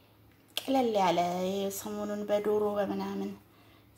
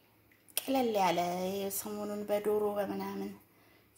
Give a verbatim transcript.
ቀለል ያለ ሰሞኑን በዶሮ በመናምን